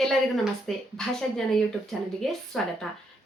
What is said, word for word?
ಎಲ್ಲರಿಗೂ ನಮಸ್ತೆ. ಭಾಷಾ ಜ್ಞಾನ ಯೂಟ್ಯೂಬ್ ಚಾನಲ್ಗೆ ಸ್ವಾಗತ.